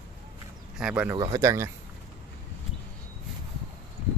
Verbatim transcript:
hai bên đều gọt hết trơn nha.